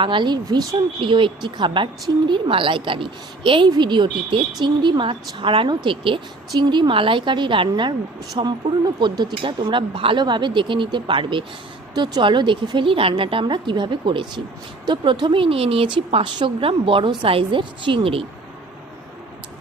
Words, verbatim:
বাঙালির ভীষণ প্রিয় একটি খাবার চিংড়ির মালাইকারি। এই ভিডিওটিতে চিংড়ি মাছ ছাড়ানো থেকে চিংড়ি মালাইকারি রান্নার সম্পূর্ণ পদ্ধতিটা তোমরা ভালোভাবে দেখে নিতে পারবে। তো চলো দেখে ফেলি রান্নাটা আমরা কিভাবে করেছি। তো প্রথমেই নিয়ে নিয়েছি পাঁচশো গ্রাম বড় সাইজের চিংড়ি।